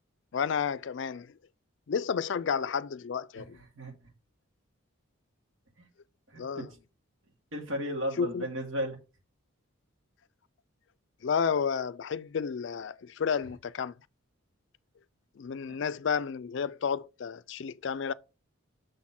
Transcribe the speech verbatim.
وانا كمان لسه بشجع لحد دلوقتي والله. آه. ايه الفريق الافضل شوف بالنسبه لك؟ لا هو بحب ال- الفرق المتكاملة، من الناس بقى من اللي هي بتقعد تشيل الكاميرا